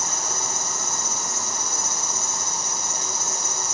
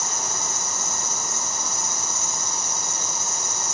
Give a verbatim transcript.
(no speech)